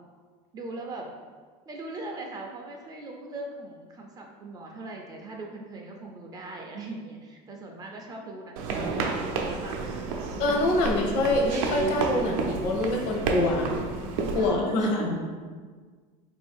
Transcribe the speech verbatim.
ดูแล้วแบบไม่รู้เรื่องเลยค่ะเพราะไม่ค่อยรู้เรื่องของคำศัพท์คุณหมอเท่าไหร่แต่ถ้าดูเพลินๆก็คงดูได้อะไรอย่างเงี้ยแต่ส่วนมากก็ชอบดูหนังผีมากกว่าเออนู่นน่ะไม่ค่อยไม่ค่อยกล้าดูหนังผีเพราะนู่นเป็นคนกลัวกลัวมาก